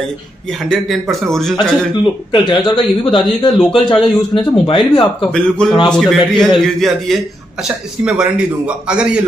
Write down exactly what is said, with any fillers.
ये hundred ten percent original charger. Local charger का ये भी बता दीजिएगा, लोकल चार्जर यूज करने से मोबाइल भी आपका बिल्कुल बैटरी गिर जाती है। अच्छा, इसकी मैं वारंटी दूंगा, अगर ये